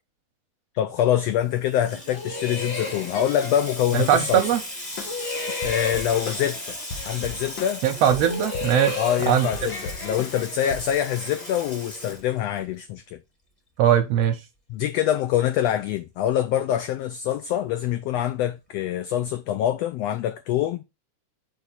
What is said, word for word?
طب خلاص، يبقى انت كده هتحتاج تشتري زيت زيتون. هقول لك بقى ما مكونات ينفعش الصلصه. سمنة؟ آه لو زبده، عندك زبده. ينفع زبدة؟ ماشي اه ينفع عندي. زبده، لو انت بتسيح سيح الزبده واستخدمها عادي مش مشكله. طيب ماشي. دي كده مكونات العجين. هقول لك برضو عشان الصلصه لازم يكون عندك آه، صلصه طماطم، وعندك توم،